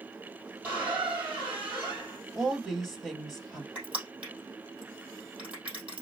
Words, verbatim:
All these things are